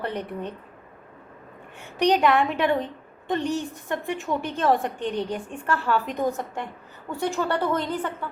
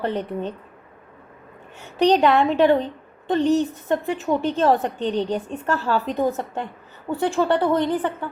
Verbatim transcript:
कर लेती हूँ एक। तो ये डायमीटर हुई, तो लीस्ट सबसे छोटी क्या हो सकती है, रेडियस, इसका हाफ ही तो हो सकता है, उससे छोटा तो हो ही नहीं सकता।